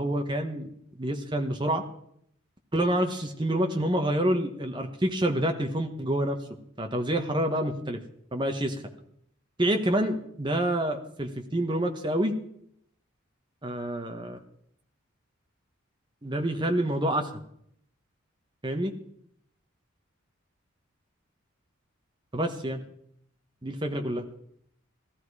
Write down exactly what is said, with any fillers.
هو كان بيسخن بسرعه. كل ما اعرف ستين برو ماكس ان هم غيروا الاركتكشر بتاع التليفون من جوه نفسه، فتوزيع الحراره بقى مختلف، ما بقاش يسخن. في عيب كمان ده في ال خمستاشر برو ماكس قوي، آه ده بيخلي الموضوع اسهل، فاهمني؟ فبس يعني دي الفكره كلها.